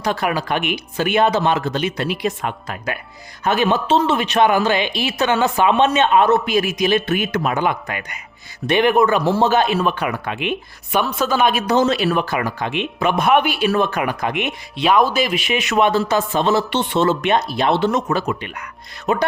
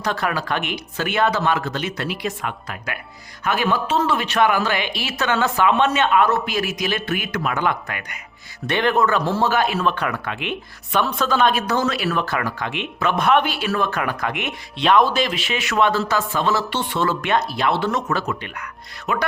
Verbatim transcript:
ಕಾರಣಕ್ಕಾಗಿ ಸರಿಯಾದ ಮಾರ್ಗದಲ್ಲಿ ತನಿಖೆ ಸಾಗ್ತಾ ಇದೆ. ಹಾಗೆ ಮತ್ತೊಂದು ವಿಚಾರ ಅಂದರೆ ಈತನನ್ನು ಸಾಮಾನ್ಯ ಆರೋಪಿಯ ರೀತಿಯಲ್ಲಿ ಟ್ರೀಟ್ ಮಾಡಲಾಗ್ತಾ ಇದೆ. ದೇವೇಗೌಡರ ಮೊಮ್ಮಗ ಎನ್ನುವ ಕಾರಣಕ್ಕಾಗಿ, ಸಂಸದನಾಗಿದ್ದವನು ಎನ್ನುವ ಕಾರಣಕ್ಕಾಗಿ, ಪ್ರಭಾವಿ ಎನ್ನುವ ಕಾರಣಕ್ಕಾಗಿ ಯಾವುದೇ ವಿಶೇಷವಾದಂಥ ಸವಲತ್ತು ಸೌಲಭ್ಯ ಯಾವುದನ್ನೂ ಕೂಡ ಕೊಟ್ಟಿಲ್ಲ. ಒಟ್ಟ